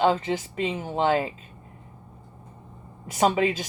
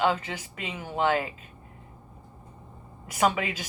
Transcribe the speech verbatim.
of just being like, somebody just